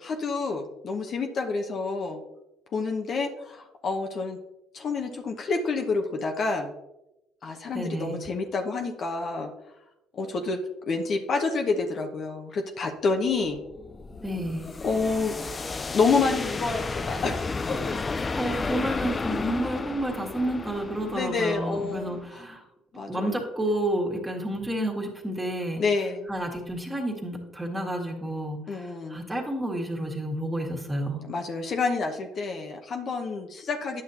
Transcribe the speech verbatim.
하도 너무 재밌다 그래서 보는데 어 저는 처음에는 쪼끔 클립 클립으로 보다가 아 사람들이 너무 네네. 재밌다고 하니까 어 저도 왠지 빠져들게 되더라고요. 그래서 봤더니 네. 어 너무 많이 울더라고요. 어 보면은 좀 눈물 콧물 다 쏟는다고 네네. 그러더라고요. 그래서 어 맘 맞아요. 잡고 약간 정주행하고 싶은데 네. 아 아직 좀 시간이 좀 더 덜 나 가지고 아 음. 짧은 거 위주로 지금 보고 있었어요. 맞아요. 시간이 나실 때 한 번 시작하기